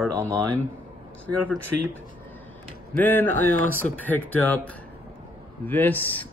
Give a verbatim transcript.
online, so I got it for cheap. Then I also picked up this